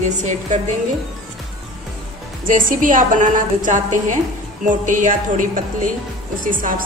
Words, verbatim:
ये सेट कर देंगे। जैसी भी आप बनाना चाहते हैं, मोटी या थोड़ी पतली, उस हिसाब से